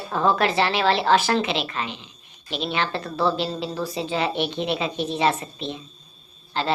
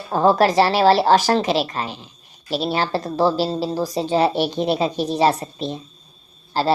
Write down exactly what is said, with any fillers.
होकर जाने वाले असंख्य रेखाएं हैं, लेकिन यहाँ पे तो दो बिंदु बिंदु से जो है एक ही रेखा खींची जा सकती है। अगर